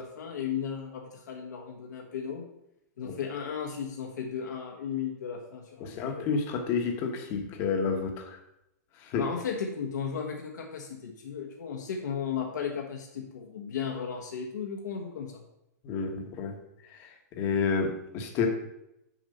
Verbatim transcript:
la fin, il y a eu une arbitrale, ils leur ont donné un péno. Ils ont fait un un, ensuite ils ont fait deux un, une minute de la fin. C'est un peu une stratégie toxique, euh, la vôtre. Bah, en fait, écoute, on joue avec nos capacités. Tu, veux, tu vois, on sait qu'on n'a pas les capacités pour bien relancer et tout, du coup, on joue comme ça. Hmm, ouais. Et euh, c'était